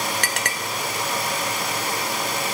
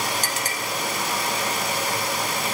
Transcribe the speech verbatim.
(no speech)